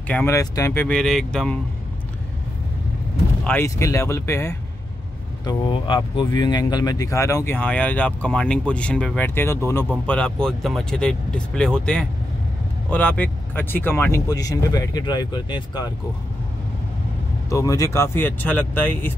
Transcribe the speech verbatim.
Camera इस time पे मेरे एकदम आइस के लेवल पे है, तो आपको व्यूइंग एंगल में दिखा रहा हूँ कि हाँ यार, जब आप कमांडिंग पोजीशन पे बैठते हैं तो दोनों बम्पर आपको एकदम अच्छे से डिस्प्ले होते हैं और आप एक अच्छी कमांडिंग पोजीशन पे बैठ के ड्राइव करते हैं इस कार को। तो मुझे काफ़ी अच्छा लगता है इस